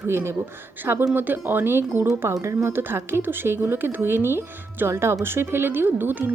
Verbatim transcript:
ধুয়ে নেব। সাবুর মধ্যে অনেক গুঁড়ো পাউডার মতো থাকে, তো সেইগুলোকে ধুয়ে নিয়ে জলটা অবশ্যই ফেলে দিও। দু তিন